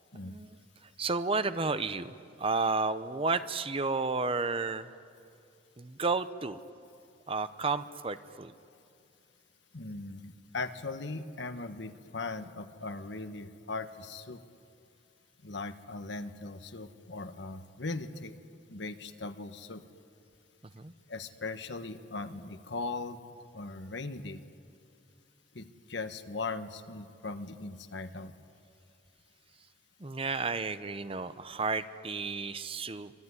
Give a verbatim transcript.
So what about you? Uh, what's your go-to uh, comfort food? Actually, I'm a big fan of a really hearty soup, like a lentil soup or a really thick vegetable soup, Mhm. especially on a cold or rainy day. It just warms me from the inside out. Yeah, I agree. No, hearty soup